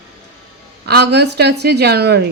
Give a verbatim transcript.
August আছে, জানুয়ারি